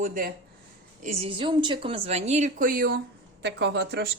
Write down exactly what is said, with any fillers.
Буде з ізюмчиком, з ванількою. Такого трошки